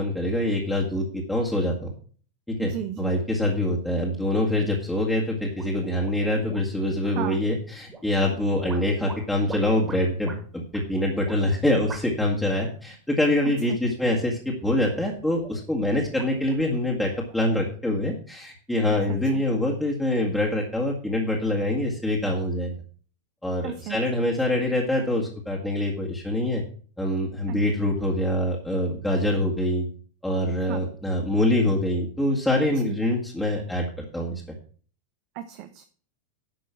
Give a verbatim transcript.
मन करेगा एक ग्लास दूध पीता हूँ, सो जाता हूँ। ठीक है? जी, जी। वाइफ़ के साथ भी होता है। अब दोनों फिर जब सो गए तो फिर किसी को ध्यान नहीं रहा तो फिर सुबह-सुबह हाँ। वही है कि आप वो अंडे खा के काम चलाओ, ब्रेड पे पीनट बटर लगाया उससे काम चलाया। तो कभी-कभी अच्छा। बीच-बीच में ऐसे स्किप हो जाता है तो उसको मैनेज करने के लिए भी हमने बैकअप प्लान रखे हुए हैं कि हाँ, इस दिन अच्छा। ये हुआ तो इसमें ब्रेड रखा हुआ है, पीनट बटर लगाएँगे इससे भी काम हो जाएगा। और अच्छा, सैलेड अच्छा। हमेशा रेडी रहता है तो उसको काटने के लिए कोई इश्यू नहीं है। हम हम अच्छा। बीट रूट हो गया अ, गाजर हो गई और हाँ। अ, मूली हो गई, तो सारे जी। इंग्रीडिएंट्स मैं ऐड करता हूँ इसमें। अच्छा, अच्छा।